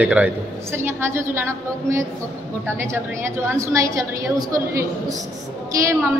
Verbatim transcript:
देख रहा है तो सर यहाँ जो जुलाना ब्लॉक में घोटाले चल रहे हैं, जो अनसुनाई चल रही है, उसको उसके मामले